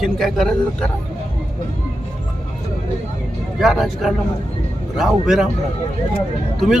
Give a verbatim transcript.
काय करायचं करा, या राजकारणामध्ये राहा, उभे राहा. तुम्ही